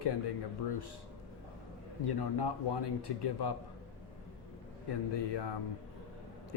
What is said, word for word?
ending of Bruce, you know, not wanting to give up in the um,